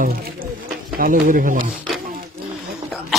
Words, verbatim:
চালু করে ফেলাম।